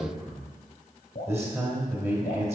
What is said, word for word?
This time, the main answer